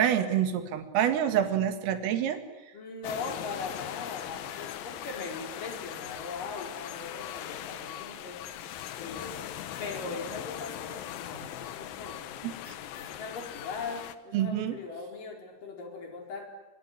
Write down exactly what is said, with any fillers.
en, en su campaña? O sea, ¿fue una estrategia? No, para nada. Es porque me impresionó. Pero es algo privado, es algo privado mío, yo no te lo tengo por qué contar.